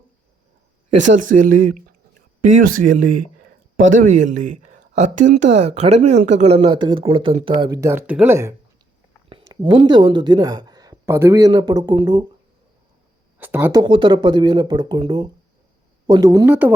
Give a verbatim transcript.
S L ಸಿಯಲ್ಲಿ, P U ಸಿಯಲ್ಲಿ, ಪದವಿಯಲ್ಲಿ ಅತ್ಯಂತ ಕಡಿಮೆ ಅಂಕಗಳನ್ನು ತೆಗೆದುಕೊಳ್ತಂಥ ವಿದ್ಯಾರ್ಥಿಗಳೇ ಮುಂದೆ ಒಂದು ದಿನ ಪದವಿಯನ್ನು ಪಡ್ಕೊಂಡು, ಸ್ನಾತಕೋತ್ತರ ಪದವಿಯನ್ನು ಪಡ್ಕೊಂಡು ಒಂದು ಉನ್ನತ